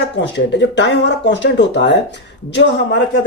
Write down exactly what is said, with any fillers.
constant है, जो time हमारा कांस्टेंट होता है, जो हमारा क्या